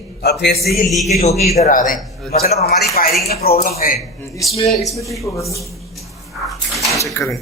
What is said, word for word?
Face से ये leakage होके इधर आ रहे हैं, मतलब हमारी वायरिंग में प्रॉब्लम है। इसमें इसमें ठीक होगा, चेक करें।